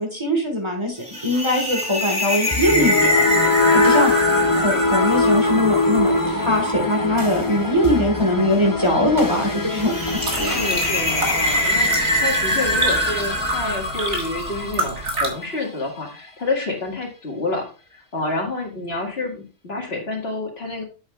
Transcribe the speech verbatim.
和青柿子嘛，它是应该是口感稍微硬一点，就不像红红的西红柿那么那么塌水塌塌的，嗯，硬一点可能有点嚼头吧，是这种。是是啊，那的确，如果这个菜过于就是那种红柿子的话，它的水分太足了，呃，然后你要是把水分都它那个